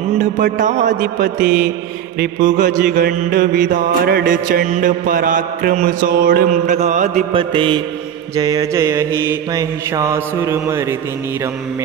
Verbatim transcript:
पटाधिपते रिपुगज गंड विदारण चंड पराक्रम सोड़ मृगाधिपते जय जय हे महिषासुरमर्दिनि रम्य।